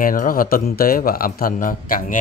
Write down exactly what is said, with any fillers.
nghe nó rất là tinh tế và âm thanh càng nghe